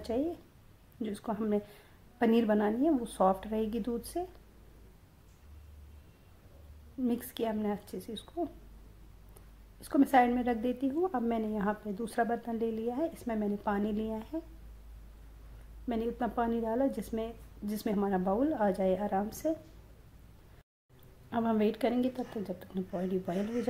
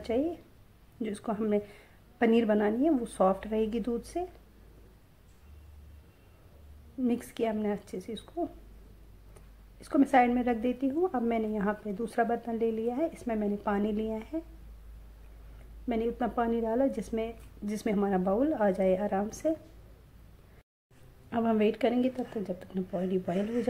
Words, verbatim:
चाहिए। जिसको हमने पनीर बनानी है वो सॉफ्ट रहेगी दूध से। मिक्स किया हमने अच्छे से इसको। इसको मैं साइड में रख देती हूँ। अब मैंने यहाँ पे दूसरा बर्तन ले लिया है। इसमें मैंने पानी लिया है। मैंने उतना पानी डाला जिसमें जिसमें हमारा बाउल आ जाए आराम से। अब हम वेट करेंगे तब तक जब तक ना बॉइल बॉयल हो